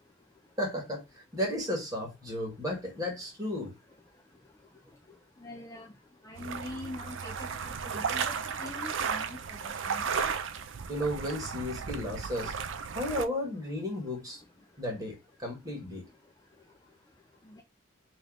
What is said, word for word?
That is a soft joke, but that's true. Well, uh, I may now take a sip later, but still sounds uh, funny. You know, when seriously losses, I avoid reading books that day completely.